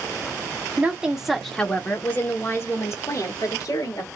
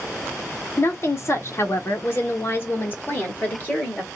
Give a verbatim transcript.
Nothing such, however, was in the wise woman's plan, for the curing of